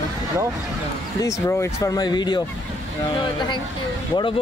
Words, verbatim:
No? No. Please bro, it's for my video. No, no thank you. What about